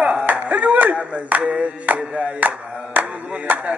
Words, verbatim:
Hey, you wait.